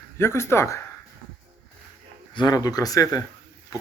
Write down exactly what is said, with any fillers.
Якось так. Зараз буду красити.